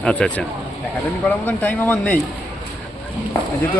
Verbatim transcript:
আচ্ছা আচ্ছা একাডেমি করার মতন টাইম আমার নেই যেহেতু